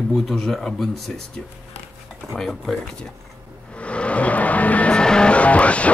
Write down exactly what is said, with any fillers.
будет уже об инцесте в моем проекте.